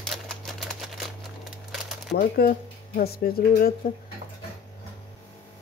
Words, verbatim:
नमक हस्ब ज़रूरत,